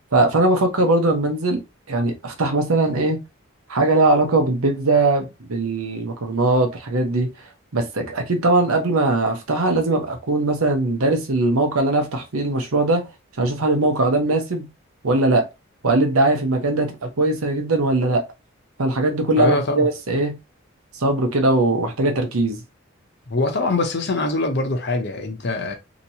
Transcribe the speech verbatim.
ف- فانا بفكر برضو لما انزل يعني افتح مثلا ايه، حاجه لها علاقه بالبيتزا بالمكرونات بالحاجات دي. بس أك- اكيد طبعا قبل ما افتحها لازم ابقى اكون مثلا دارس الموقع اللي انا افتح فيه المشروع ده، عشان اشوف هل الموقع ده مناسب ولا لا، وهل الدعايه في المكان ده هتبقى كويسه جدا ولا لا. فالحاجات دي كلها ايوه محتاجه طبعا. بس ايه، صبر كده ومحتاجه تركيز. هو طبعا، بس بس انا عايز اقول لك برضو حاجه. انت